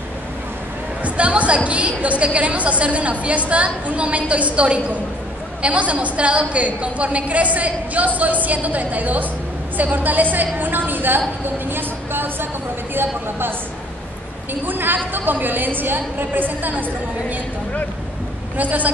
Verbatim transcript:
Estamos aquí los que queremos hacer de una fiesta un momento histórico. Hemos demostrado que conforme crece Yo Soy ciento treinta y dos, se fortalece una unidad y dominía su causa comprometida por la paz. Ningún acto con violencia representa nuestro movimiento. Nuestras